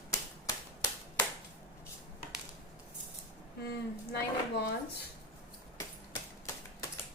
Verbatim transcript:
Hmm, nine of Wands.